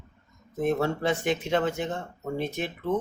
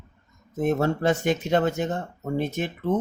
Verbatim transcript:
तो ये one plus sec theta बचेगा और नीचे टू